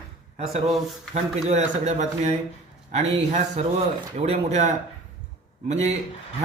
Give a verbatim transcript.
हा सर्व फ्रंट पेजवर या सगळ्या बातम्या आहे आणि ह्या सर्व एवढ्या मोठ्या म्हणजे